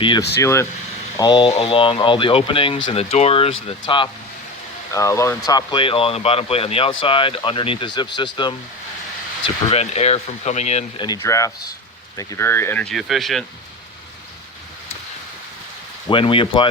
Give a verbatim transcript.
bead of sealant all along all the openings and the doors and the top, uh, along the top plate, along the bottom plate on the outside, underneath the zip system to prevent air from coming in, any drafts, make it very energy efficient. When we apply